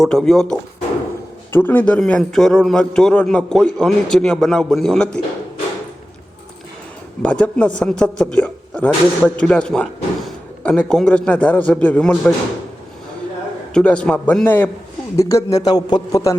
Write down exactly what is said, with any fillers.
ગોઠવ્યો હતો. ચૂંટણી દરમિયાન ચોરવાડમાં ચોરવાડમાં કોઈ અનિચ્છનીય બનાવ બન્યો નથી. ભાજપના સંસદ સભ્ય રાજેશભાઈ ચુડાસમા અને કોંગ્રેસના ધારાસભ્ય વિમલભાઈ ચુડાસમા બંને દિગ્ગજ નેતાઓ પોતપોતાના